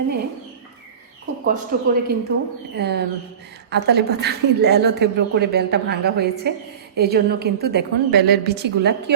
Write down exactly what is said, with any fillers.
এখানে খুব কষ্ট করে কিন্তু আতালে পাতালি লেলো থেব্রো করে বেলটা ভাঙা হয়েছে। এই জন্য কিন্তু দেখুন বেলের বিচিগুলা কি